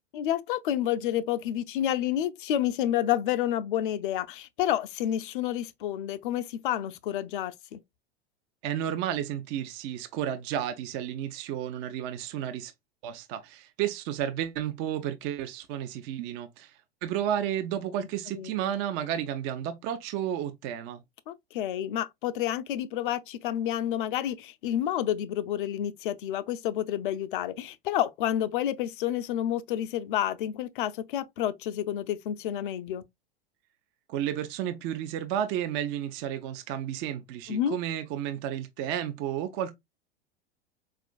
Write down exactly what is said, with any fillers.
In realtà coinvolgere pochi vicini all'inizio mi sembra davvero una buona idea, però se nessuno risponde, come si fa a non scoraggiarsi? È normale sentirsi scoraggiati se all'inizio non arriva nessuna risposta. Spesso serve tempo perché le persone si fidino. Puoi provare dopo qualche Capito. settimana, magari cambiando approccio o tema. Ok, ma potrei anche riprovarci cambiando magari il modo di proporre l'iniziativa, questo potrebbe aiutare. Però quando poi le persone sono molto riservate, in quel caso che approccio secondo te funziona meglio? Con le persone più riservate è meglio iniziare con scambi semplici, Mhm. come commentare il tempo o qualcosa